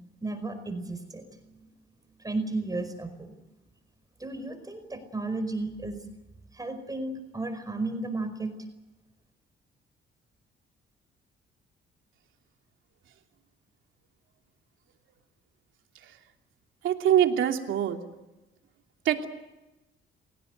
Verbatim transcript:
never existed twenty years ago. Do you think technology is helping or harming the market? I think it does both. Tech